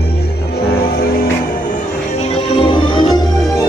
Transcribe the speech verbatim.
(no speech)